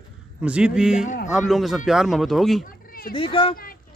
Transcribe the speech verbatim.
मज़ीद भी आप लोगों के साथ प्यार मोहब्बत होगी। सदीका